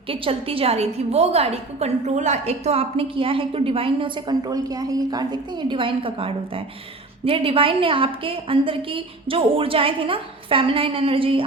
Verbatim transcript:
के चलती जा रही थी, वो गाड़ी को कंट्रोल एक तो आपने किया है, एक तो डिवाइन ने उसे कंट्रोल किया है। ये कार्ड देखते हैं, ये डिवाइन का कार्ड होता है। ये डिवाइन ने आपके अंदर की जो ऊर्जाएं थी ना, फेमिनाइन एनर्जी,